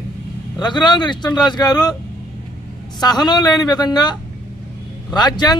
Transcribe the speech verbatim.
రఘురామ కృష్ణరాజు గారు సహనం లేని విధంగా రాజ్యాంగ